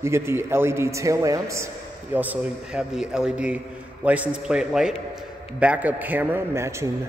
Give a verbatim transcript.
You get the L E D tail lamps. You also have the L E D license plate light, backup camera matching